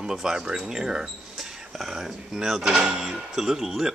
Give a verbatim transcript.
a vibrating air. Uh, now the, the little lip